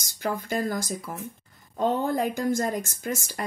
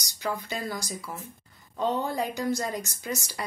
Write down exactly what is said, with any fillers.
profit and loss account. All items are expressed